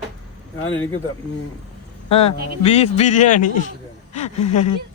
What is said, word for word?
ഞാൻ എനിക്ക് ബീഫ് ബിരിയാണി